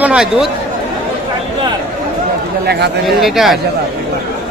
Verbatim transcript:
কেমন হয় দুধ? লিটার